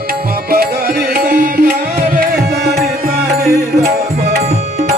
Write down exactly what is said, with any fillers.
(no speech)